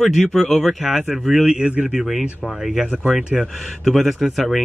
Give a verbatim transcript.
super duper overcast. It really is going to be raining tomorrow, I guess, according to the weather. It's going to start raining